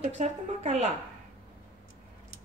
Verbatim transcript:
το εξάρτημα καλά.